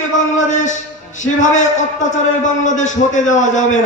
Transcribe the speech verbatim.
বাংলাদেশ সেভাবে অত্যাচারের বাংলাদেশ হতে দেওয়া যাবে না।